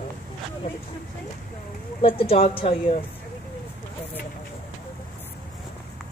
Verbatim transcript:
Let the dog tell you if